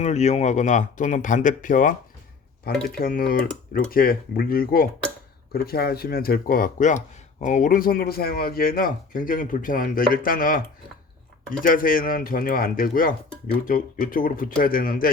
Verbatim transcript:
을 이용하거나 또는 반대편 반대편을 이렇게 물리고 그렇게 하시면 될 것 같고요. 어, 오른손으로 사용하기에는 굉장히 불편합니다. 일단은 이 자세는 전혀 안 되고요. 요쪽, 요쪽으로 붙여야 되는데